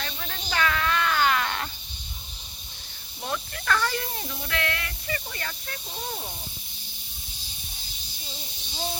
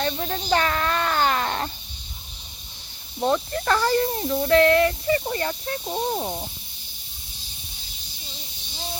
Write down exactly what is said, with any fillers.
잘 부른다. 멋지다, 하윤이 노래. 최고야, 최고.